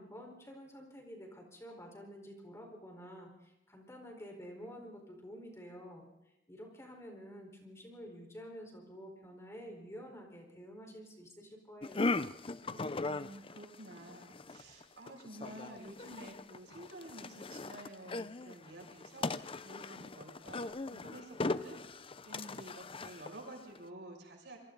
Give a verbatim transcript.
한번 최근 선택이 내 가치와 맞았는지 돌아보거나 간단하게 메모하는 것도 도움이 돼요. 이렇게 하면은 중심을 유지하면서도 변화에 유연하게 대응하실 수 있으실 거예요. 아, 그렇구나. 아, 정말 요즘에 그 성전에서 지나요 그런 이야기도 써가지고 재밌었거든요. 그래서 음, 이렇게 여러 가지로 자세하게